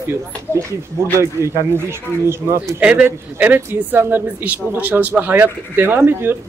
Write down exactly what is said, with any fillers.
diyoruz. Peki burada kendinize iş buldunuz mu? Ne yapıyorsunuz? Evet, evet insanlarımız iş buldu, çalışma, hayat devam ediyor.